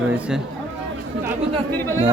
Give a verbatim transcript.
রয়েছে।